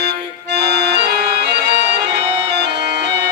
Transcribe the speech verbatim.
(no speech)